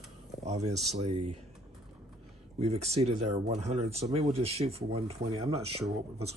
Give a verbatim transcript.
Obviously, we've exceeded our one hundred, so maybe we'll just shoot for one twenty. I'm not sure what, what's